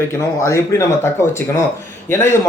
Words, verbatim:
வைக்கணும், அதை எப்படி நம்ம தக்க வச்சுக்கணும், ஏன்னா இது